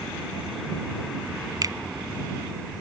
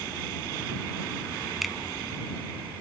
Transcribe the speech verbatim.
(no speech)